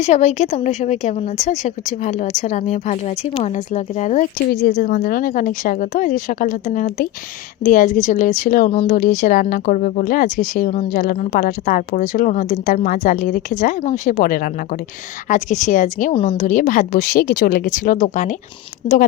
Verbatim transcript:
সবাইকে তোমরা সবাই কেমন আছো? আশা করছি ভালো আছো আর আমিও ভালো আছি। মহানাজ ব্লগের আরও একটি ভিডিওতে তোমাদের অনেক অনেক স্বাগত। আজকে সকাল হতে না হতেই দিয়ে আজকে চলে গেছিলো উনুন ধরিয়েছে রান্না করবে বলে। আজকে সেই উনুন জ্বালানোর পালাটা তার পড়েছিল। অন্যদিন তার মা জ্বালিয়ে রেখে যায় এবং সে পরে রান্না করে। আজকে সে আজকে উনুন ধরিয়ে ভাত বসিয়ে চলে গেছিলো দোকানে। দোকান